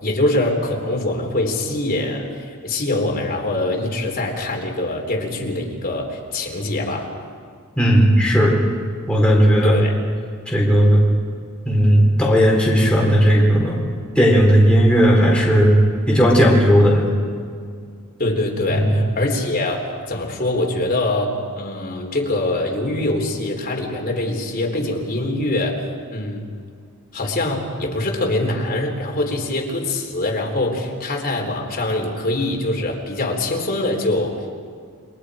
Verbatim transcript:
也就是可能我们会吸引吸引我们，然后一直在看这个电视剧的一个情节吧。嗯，是，我感觉对，这个，嗯，导演去选的这个电影的音乐还是比较讲究的。对对对，而且怎么说？我觉得，嗯，这个鱿鱼游戏它里边的这一些背景音乐，嗯，好像也不是特别难。然后这些歌词，然后它在网上你可以就是比较轻松的就